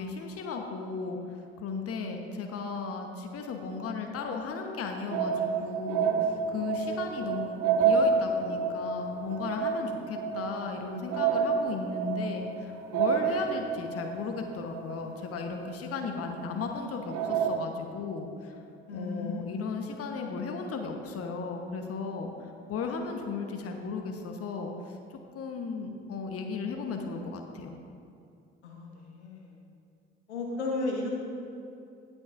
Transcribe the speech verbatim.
심심하고, 그런데 제가 집에서 뭔가를 따로 하는 게 아니어가지고 그 시간이 너무 비어있다 보니까 뭔가를 하면 좋겠다 이런 생각을 하고 있는데 뭘 해야 될지 잘 모르겠더라고요. 제가 이렇게 시간이 많이 남아본 적이 없었어가지고 어, 이런 시간에 뭘 해본 적이 없어요. 그래서 뭘 하면 좋을지 잘 모르겠어서 조금 어, 얘기를 해보면 좋을 것 같아요. 아 네. 어 그러면 이렇게